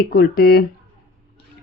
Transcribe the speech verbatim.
equal to